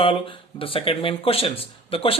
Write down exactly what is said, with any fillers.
The second main questions. The question